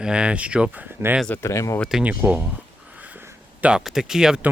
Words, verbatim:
щоб не затримувати нікого. Так, такі автомобілі.